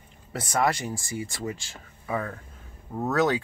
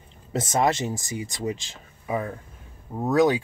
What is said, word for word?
massaging seats, which are really